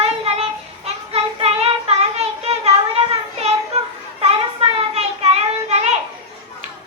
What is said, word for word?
கோயில்களே, எங்கள் பெயர் பலகைக்கு கௌரவம் சேர்க்கும் கரும்பலகை கடவுள்களே,